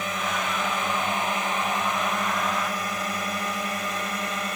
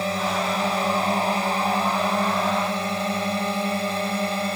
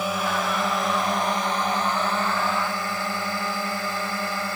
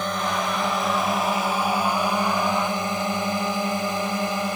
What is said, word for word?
(no speech)